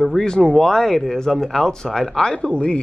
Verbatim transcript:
The reason why it is on the outside, I believe,